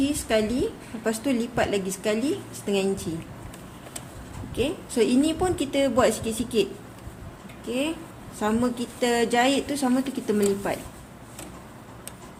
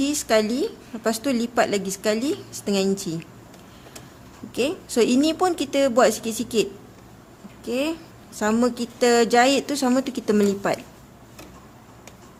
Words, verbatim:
sekali, lepas tu lipat lagi sekali setengah inci. Okey, so ini pun kita buat sikit-sikit. Okey, sama kita jahit tu, sama tu kita melipat.